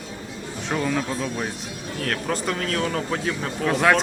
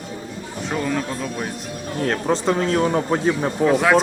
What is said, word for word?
Що вам не подобається? Ні, просто мені воно подібне по